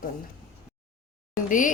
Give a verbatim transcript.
ఉంది